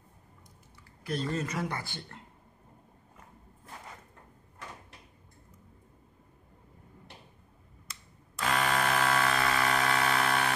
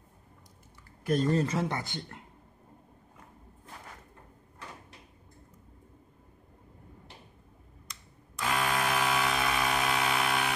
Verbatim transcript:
给游泳圈打气。